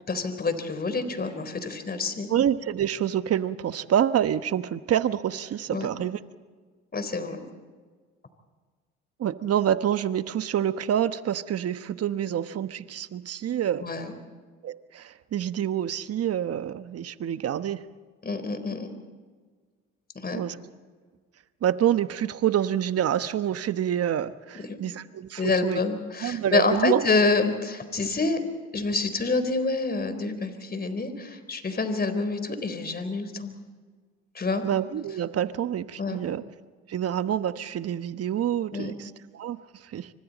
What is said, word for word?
Personne pourrait te le voler, tu vois? Mais en fait, au final, si. Oui, c'est des choses auxquelles on pense pas et puis on peut le perdre aussi, ça peut Ouais, arriver. ouais, c'est vrai. Ouais, non, maintenant je mets tout sur le cloud parce que j'ai les photos de mes enfants depuis qu'ils sont petits, heu, Ouais. les vidéos aussi, heu et je peux les garder. Mmh mh, mmh mh. Ouais, Parce que maintenant on n'est plus trop dans une génération où on fait des, heu, des des albums des photos et albums. cetera, Mais en fait, malheureusement. heu, tu sais, je me suis toujours dit: «Ouais, heu, depuis ma fille elle est née, je vais faire des albums et tout» et j'ai jamais eu le temps, tu vois? Bah oui, on n'a pas le temps et puis, Ouais. heu, généralement, bah, tu fais des vidéos, tu et Mmh. cetera.